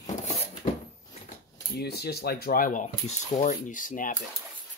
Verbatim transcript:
You, it's just like drywall. You score it and you snap it.